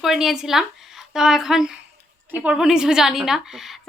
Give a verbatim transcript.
করে নিয়েছিলাম। তো এখন কি পরবো নিজেও জানি না।